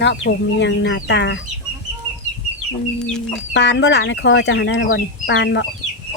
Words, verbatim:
เนาะผมมีอย่างหน้าตาปานบ่ล่ะในคอจะหันได้นะบ่นี่ปานบ่